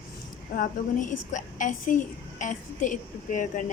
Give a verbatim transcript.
और आप लोगों ने इसको ऐसे ही ऐसे प्रिपेयर करना है।